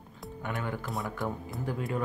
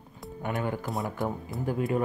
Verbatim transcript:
அனைவருக்கும் வணக்கம். இந்த வீடியோவில்